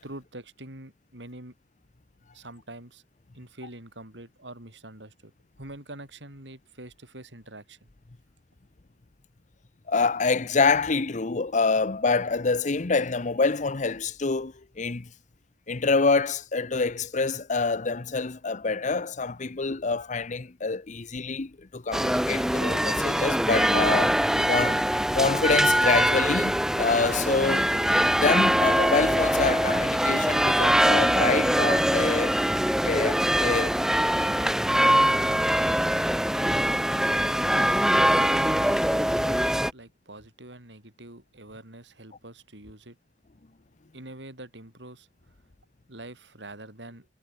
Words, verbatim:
through texting many sometimes in feel incomplete or misunderstood. Human connection need face-to-face interaction. Uh, exactly true. Uh, but at the same time, the mobile phone helps to in introverts uh, to express uh, themselves uh, better. Some people uh, finding uh, easily to communicate through messages, but uh, con- confidence gradually. Uh, so with them, uh, mobile phones are communication is uh, right. Uh, they, they Like positive and negative awareness help us to use it in a way that improves life rather than